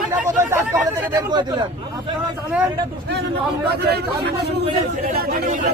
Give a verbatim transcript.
আপনারা জানেন